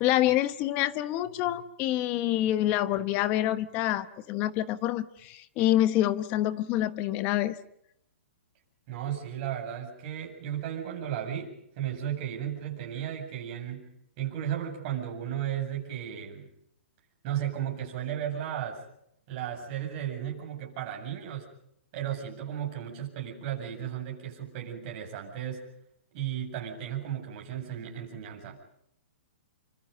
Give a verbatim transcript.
La vi en el cine hace mucho y la volví a ver ahorita pues, en una plataforma y me siguió gustando como la primera vez. No, sí, la verdad es que yo también cuando la vi se me hizo de que bien entretenida, de que bien, bien curiosa porque cuando uno es de que no sé, como que suele ver las, las series de Disney como que para niños, pero siento como que muchas películas de Disney son de que súper interesantes y también tengan como que mucha enseña- enseñanza.